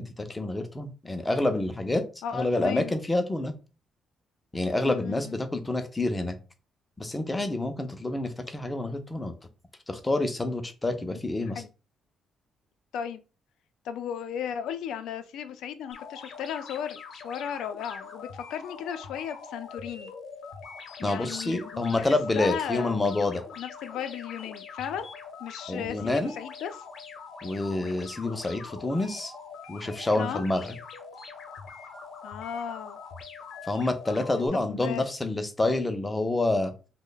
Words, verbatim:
انت تاكلي من غير تونه؟ يعني اغلب الحاجات، اه اغلب تمام. الاماكن فيها تونه. يعني اغلب الناس مم. بتاكل تونه كتير هناك. بس انت عادي ممكن تطلبي انك تاكلي حاجه من غير تونه، وت- بتختاري الساندوتش بتاعك يبقى فيه ايه حلو. مثلا. طيب. طب و- قولي على سيدي بوسعيد، انا كنت شفت لها صور، صورها رائعة وبتفكرني كده شوية بسانتوريني. ما يعني بصي، هم ثلاث بلاد فيهم تحسها الموضوع ده. نفس الفايب اليوناني فعلا، مش سيدي اليونان، بوسعيد بس. وسيدي بوسعيد في تونس، وشفشاون في اه. المغرب. اه. فهم الثلاثه دول طب عندهم نفس الستايل اللي هو